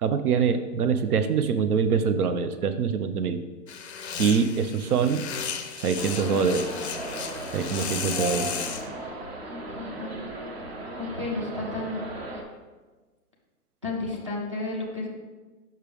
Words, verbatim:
capaz que gane, gane setecientos cincuenta mil pesos el promedio, setecientos cincuenta mil. Y esos son seiscientos dólares. seiscientos cincuenta dólares. Ok, no está tan, tan distante de lo que